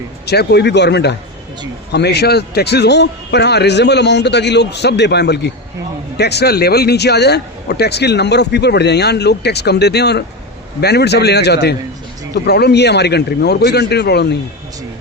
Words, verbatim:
चाहे कोई भी गवर्नमेंट आए जी, हमेशा टैक्सेस हों पर हाँ रिजनेबल अमाउंट हो ताकि लोग सब दे पाएं, बल्कि टैक्स का लेवल नीचे आ जाए और टैक्स के नंबर ऑफ पीपल बढ़ जाए। यहाँ लोग टैक्स कम देते हैं और बेनिफिट सब लेना चाहते हैं, तो प्रॉब्लम ये है हमारी कंट्री में, और कोई कंट्री में प्रॉब्लम नहीं है।